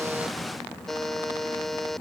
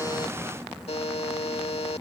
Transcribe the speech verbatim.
(no speech)